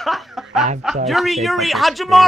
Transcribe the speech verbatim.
Yuri Yuri Hajimaru.